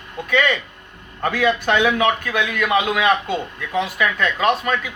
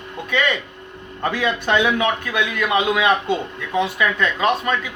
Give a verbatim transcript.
okay, अभी epsilon not की value ये मालूम है आपको, ये कांस्टेंट है, क्रॉस मल्टीप्लाई